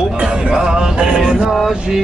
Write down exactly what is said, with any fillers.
同じ